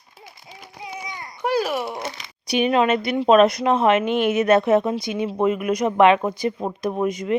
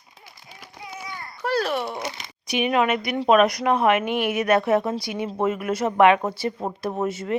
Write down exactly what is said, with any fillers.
হলো। চিনির অনেকদিন পড়াশোনা হয়নি, এই যে দেখো এখন চিনি বইগুলো সব বার করছে, পড়তে বসবে।